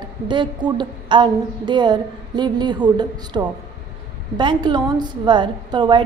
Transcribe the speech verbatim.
they could earn their livelihood stop. Bank loans were provided